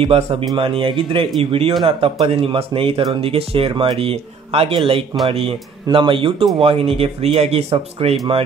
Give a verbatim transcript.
Boss ಅಭಿಮಾನಿಯಾಗಿದ್ದರೆ ಈ ವಿಡಿಯೋನ ತಪ್ಪದೆ ನಿಮ್ಮ ಸ್ನೇಹಿತರೊಂದಿಗೆ ಶೇರ್ ಮಾಡಿ, ಹಾಗೆ ಲೈಕ್ ಮಾಡಿ. ನಮ್ಮ ಯೂಟ್ಯೂಬ್ ವಾಹಿನಿಗೆ ಫ್ರೀಯಾಗಿ ಸಬ್ಸ್ಕ್ರೈಬ್ ಮಾಡಿ.